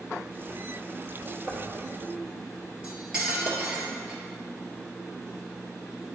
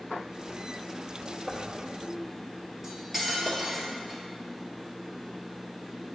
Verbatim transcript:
(no speech)